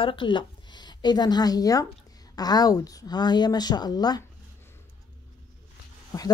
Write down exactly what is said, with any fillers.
الورق لا. اذا ها هي عاود، ها هي ما شاء الله